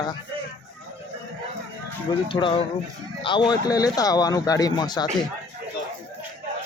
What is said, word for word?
બધું થોડા આવો એટલે લેતા આવવાનું ગાડીમાં સાથે.